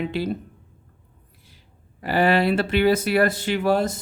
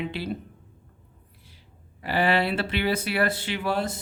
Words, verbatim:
nineteen. Uh, in the previous year she was